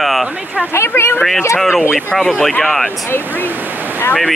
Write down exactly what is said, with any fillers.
Uh, Let me try to grand total we probably got Avery, maybe